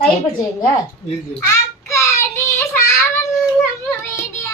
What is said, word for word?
Type செய்யுங்க.